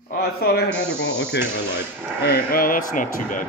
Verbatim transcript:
Oh, I thought I had another ball. Okay, I lied. Alright, well, that's not too bad.